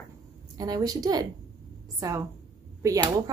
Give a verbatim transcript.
and I wish it did. So, but yeah, we'll probably